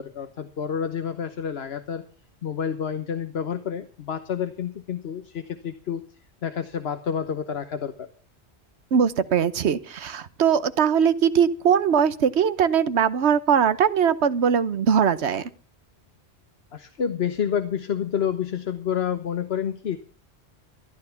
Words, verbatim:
অর্থাৎ বড়রা যেভাবে আসলে লাগাতার মোবাইল বা ইন্টারনেট ব্যবহার করে, বাচ্চাদের কিন্তু কিন্তু সেক্ষেত্রে একটু দেখা যাচ্ছে বাধ্যবাধকতা রাখা দরকার। বুঝতে পেরেছি। তো তাহলে কি ঠিক কোন বয়স থেকে ইন্টারনেট ব্যবহার করাটা নিরাপদ বলে ধরা যায়? আসলে বেশিরভাগ বিশ্ববিদ্যালয় ও বিশেষজ্ঞরা মনে করেন কি